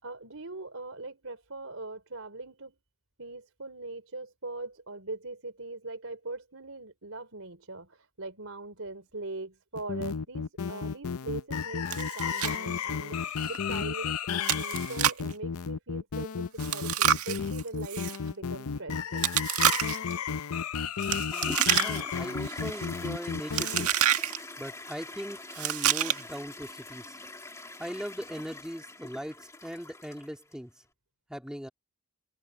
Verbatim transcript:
Uh, do you uh, like prefer uh, traveling to peaceful nature spots or busy cities? Like I personally love nature, like mountains, lakes, forests. These uh, these places make me calm down, and the silence in nature uh, makes me feel sense of security, especially when life becomes stressful. Yeah, I also enjoy nature too, but I think I'm more down to cities. I love the energies, the lights, and the endless things happening.